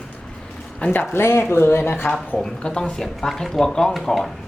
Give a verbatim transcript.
อันดับแรกเลยนะครับผมก็ต้องเสียบปลั๊กให้ตัวกล้องก่อน